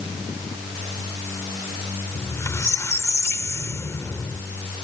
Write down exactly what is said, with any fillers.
(no speech)